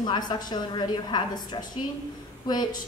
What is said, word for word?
livestock show and rodeo had the stress gene, which